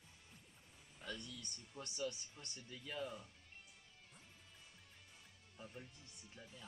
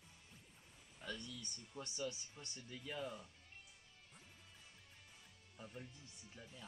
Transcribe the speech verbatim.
Vas-y, c'est quoi ça? C'est quoi ces dégâts? Ah, Voldy, c'est de la merde.